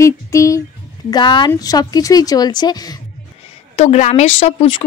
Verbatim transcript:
আবৃত্তি গান সব কিছুই চলছে। তো গ্রামের সব পুচকু